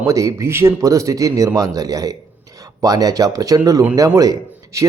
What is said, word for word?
मध्ये भीषण परिस्थिती निर्माण झाली आहे। पाण्याच्या प्रचंड लोंढ्यामुळे